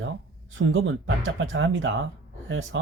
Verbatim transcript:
순금은 반짝반짝합니다. 해서